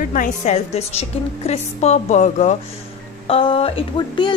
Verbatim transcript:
myself this chicken crisper burger. Uh, it would be a